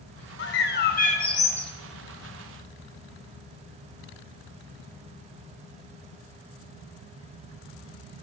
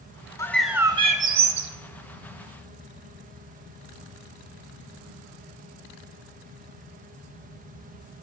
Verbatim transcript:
(no speech)